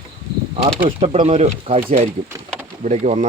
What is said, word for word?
ആർക്കും ഇഷ്ടപ്പെടുന്ന ഒരു കാഴ്ചയായിരിക്കും ഇവിടേക്ക് വന്നാൽ.